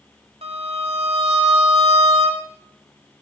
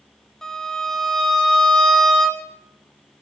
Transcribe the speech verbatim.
(no speech)